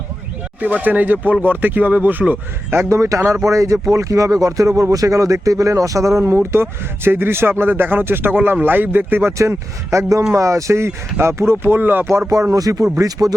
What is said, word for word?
দেখতে পাচ্ছেন এই যে পোল গর্তে কিভাবে বসলো, একদমই টানার পরে এই যে পোল কিভাবে গর্তের ওপর বসে গেল, দেখতেই পেলেন অসাধারণ মুহূর্ত। সেই দৃশ্য আপনাদের দেখানোর চেষ্টা করলাম লাইভ। দেখতেই পাচ্ছেন একদম সেই পুরো পোল পরপর নসিপুর ব্রিজ পর্যন্ত